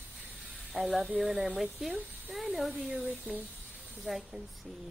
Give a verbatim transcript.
I love you and I'm with you. I know that you're with me because I can see you.